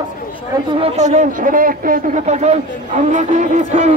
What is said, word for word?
এদিকে তাকান, সবাই একটু এদিকে তাকান, আমরা দিয়ে দিচ্ছি।